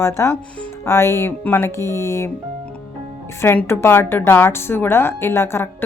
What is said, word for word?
తర్వాత మనకి front part dots కూడా ఇలా కరెక్ట్